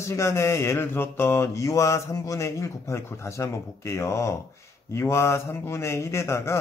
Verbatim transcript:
시간에 예를 들었던 이와 삼분의 일 곱하기 구 다시 한번 볼게요. 이와 삼분의 일에다가